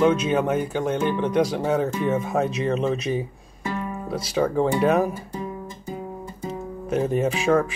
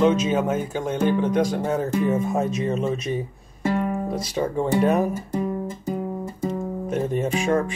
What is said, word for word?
low G on my ukulele, but it doesn't matter if you have high G or low G. Let's start going down. There, the F sharp.